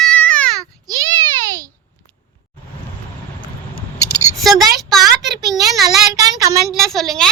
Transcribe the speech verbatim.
So guys, பாத்திருப்பீங்க, நல்லா இருக்கான்னு கமெண்ட்ல சொல்லுங்க.